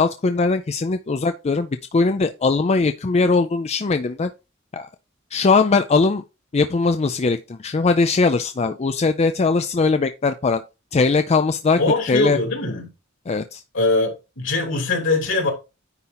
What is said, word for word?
altcoin'lerden kesinlikle uzak duruyorum. Bitcoin'in de alıma yakın bir yer olduğunu düşünmediğimden ya, şu an ben alım yapılması gerektiğini düşünüyorum. Hadi şey alırsın abi. U S D T alırsın öyle bekler paran. T L kalması daha kötü. O şey T L oluyor değil mi? Evet. Ee, C, U S D C'ye bak.